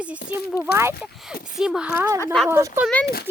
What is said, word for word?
Всім бувайте, всім гарного. А також коментуйте.